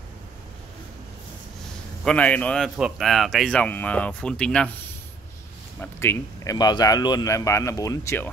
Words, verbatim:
Con này nó là thuộc à, cái dòng à, full tính năng mặt kính. Em báo giá luôn là em bán là bốn triệu